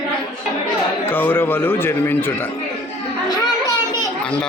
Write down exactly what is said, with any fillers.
కౌరవులు జన్మించుట.